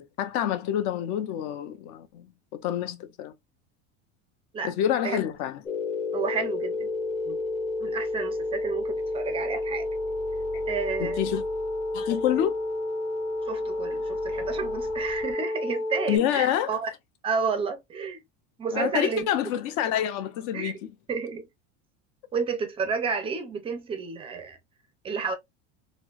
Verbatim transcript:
حتى عملت له داونلود و... وطنشت بصراحة، لا بس بيقولوا عليه حلو فعلا. هو حلو جدا، من احسن المسلسلات اللي ممكن تتفرج عليها في حياتك. آه... انتي شفتيه كله؟ شفته كله، شفت ال حداشر جزء. يستاهل. ياه اه والله مسلسل تاريخي. ما بترديش عليا ما بتصل بيكي. وانت بتتفرجي عليه بتنسي اللي حواليك